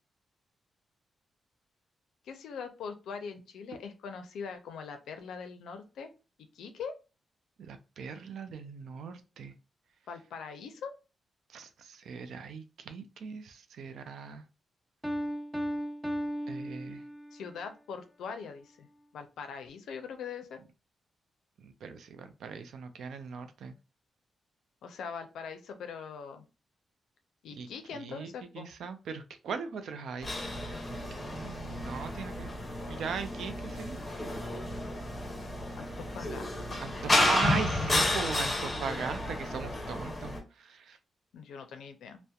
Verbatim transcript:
¿Qué ciudad portuaria en Chile es conocida como la Perla del Norte? ¿Iquique? La perla del norte. ¿Valparaíso? ¿Será Iquique? ¿Será... eh, Ciudad portuaria, dice. Valparaíso yo creo que debe ser. pero si Valparaíso no queda en el norte. O sea, Valparaíso, pero... Iquique entonces, Iquique po. quizá, pero ¿qué- ¿cuáles otras hay? No, tiene que... Ya, Iquique, sí. Antofagasta. Ay, sí, pues, Antofagasta, que somos tontos. Yo no tenía idea.